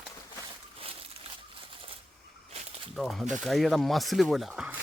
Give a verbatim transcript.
കേട്ടോ, എൻ്റെ കൈയുടെ മസിൽ പോലെ